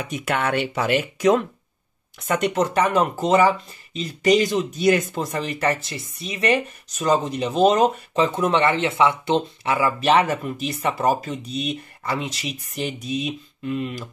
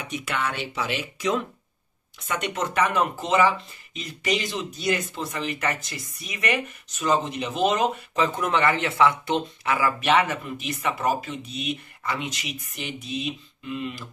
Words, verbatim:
faticare parecchio, state portando ancora il peso di responsabilità eccessive sul luogo di lavoro, qualcuno magari vi ha fatto arrabbiare dal punto di vista proprio di amicizie, di mh,